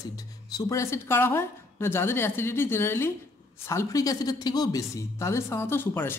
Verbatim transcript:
Acid. Super acid কারা হয় না, যাদের অ্যাসিডিটি জেনারেলি সালফ্রিক অ্যাসিডের থেকেও বেশি, তাদের সাধারণত সুপার অ্যাসিড